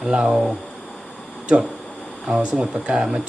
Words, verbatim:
เราจดเอาสมุดปากกามา